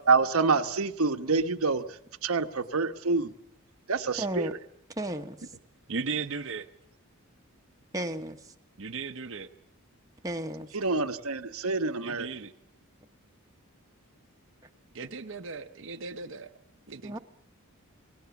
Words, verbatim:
I was talking about seafood, and there you go trying to pervert food. That's a spirit. Cass. You did do that. Cass. You did do that. Cass. He don't understand it. Say it in American. You did it. You did that. You did that. You did that.